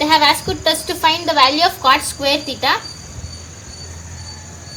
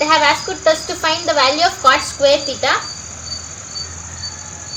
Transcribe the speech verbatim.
They have asked us to find the value of cot square theta.